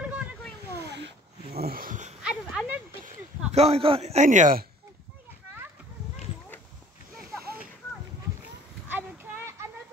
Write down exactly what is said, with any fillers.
I want to go on a green one. Oh. I don't, I've never been to this park. Go on, go on. Enya.